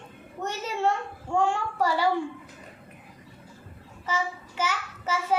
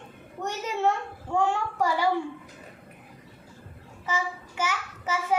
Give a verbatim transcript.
உயிரினம் ஓமப்பழம். கக்க கச